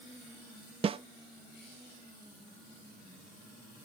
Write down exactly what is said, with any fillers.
(no speech)